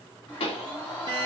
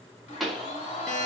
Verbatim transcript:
(no speech)